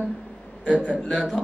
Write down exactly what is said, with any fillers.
لا